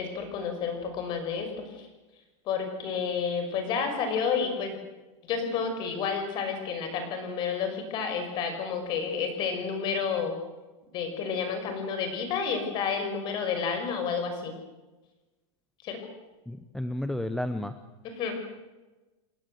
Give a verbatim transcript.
es por conocer un poco más de esto, porque pues ya salió y pues yo supongo que igual sabes que en la carta numerológica está como que este número de que le llaman camino de vida y está el número del alma o algo así, ¿cierto? El número del alma. Uh-huh.